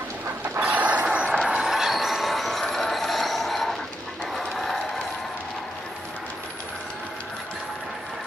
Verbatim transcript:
(no speech)